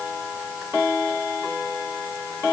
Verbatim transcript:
(no speech)